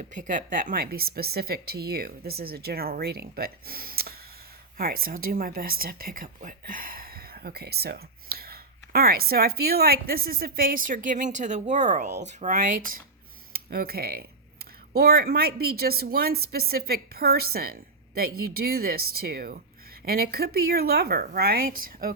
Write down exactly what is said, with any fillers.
pick up that might be specific to you. This is a general reading, but all right, so I'll do my best to pick up what, okay, so, all right, so I feel like this is the face you're giving to the world, right? Okay, or it might be just one specific person that you do this to, and it could be your lover, right? Okay.